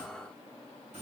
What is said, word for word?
(no speech)